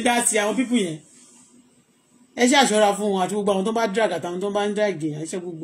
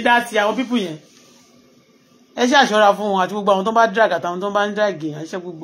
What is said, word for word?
dá sí àwọn pípù yẹn ẹ ṣe àṣọra fún wọn àti gbogbo àwọn tó bá drag àtàwọn tó bá ń drag yẹn àṣẹ gbogbo.